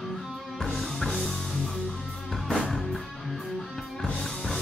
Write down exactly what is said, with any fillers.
(no speech)